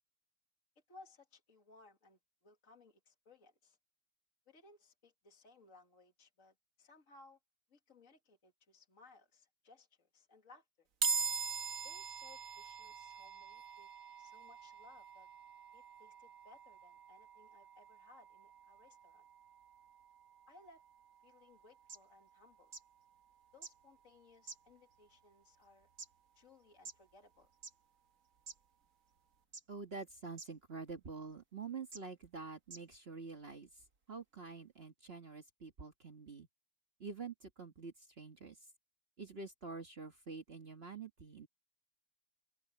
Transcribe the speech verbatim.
It was such a warm and welcoming experience. We didn't speak the same language, but somehow we communicated through smiles, gestures, and laughter. They served dishes homemade with so much love that it tasted better than anything I've ever had in a restaurant. I left feeling grateful and humbled. Those spontaneous invitations are truly unforgettable. Oh, that sounds incredible. Moments like that makes you realize how kind and generous people can be, even to complete strangers. It restores your faith in humanity.